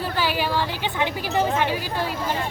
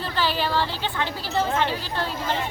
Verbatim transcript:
certificate দেবে certificate